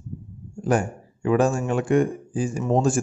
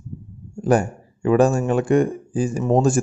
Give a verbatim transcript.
അല്ലേ? ഇവിടെ നിങ്ങൾക്ക് ഈ മൂന്ന്